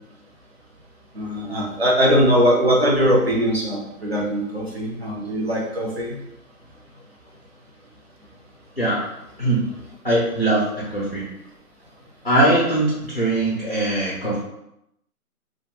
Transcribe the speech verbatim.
Uh, I, I don't know what, what are your opinions uh, regarding coffee. Uh, do you like coffee? Yeah, I love the coffee. I don't drink uh, coffee